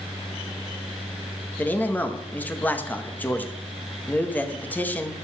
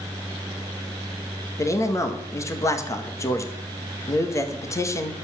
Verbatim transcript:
But in a moment, Mister Glasscock of Georgia moved that the petition